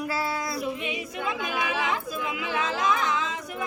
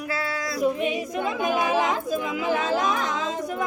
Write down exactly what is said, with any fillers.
సుమమలాల సుమమలాల